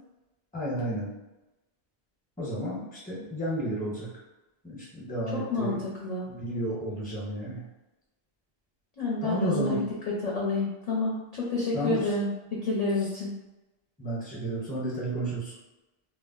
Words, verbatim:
Aynen aynen. O zaman işte yan gelir olacak. İşte devam Çok mantıklı. ettirebiliyor olacağım yani. Yani ben Tamam de o zaman. bunları bir dikkate alayım. Tamam. Çok teşekkür Tamamdır. ederim fikirlerin için. Ben teşekkür ederim. Sonra detaylı konuşuruz.